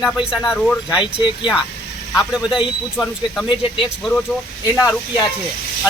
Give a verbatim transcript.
ના પૈસાના રોડ જાય છે ક્યાં? આપણે બધા એ જ પૂછવાનું છે કે તમે જે ટેક્સ ભરો છો એના રૂપિયા છે